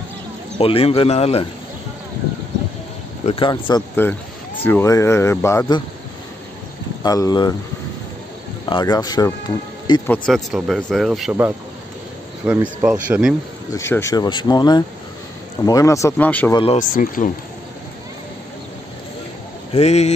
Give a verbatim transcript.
עולים ונעלה. וכאן קצת ציורי בד על האגף שהתפוצץ לו באיזה ערב שבת לפני מספר שנים, זה שש שבע שמונה. אמורים לעשות משהו אבל לא עושים כלום. היי